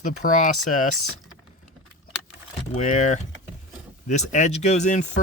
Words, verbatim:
the process where this edge goes in first.